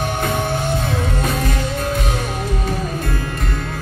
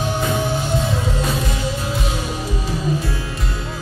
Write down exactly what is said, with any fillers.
(no speech)